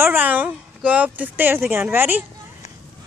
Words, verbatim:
Around. Go up the stairs again. Ready?